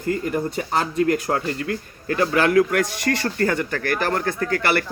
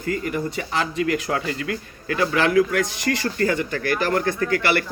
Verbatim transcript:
এটা হচ্ছে আট জিবি একশো আঠাশ জিবি, এটা ব্র্যান্ড নিউ প্রাইস ছেষট্টি হাজার টাকা। এটা আমার কাছ থেকে কালেক্ট